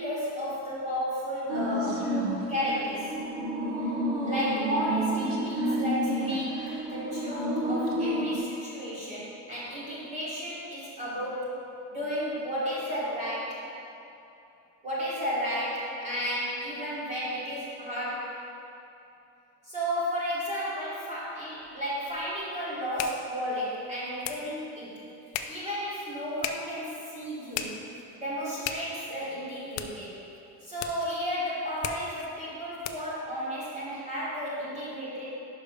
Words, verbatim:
traits of the powerful uh, characters. Like honesty means that speak the truth of every situation, and integration is about doing what is the right, what is the right, and even when it is hard. So, for example, fi- in- like finding a lost wallet and returning it, even if no one can see you, demonstrates the integrity. So, here the power is the people who are honest and have the integrity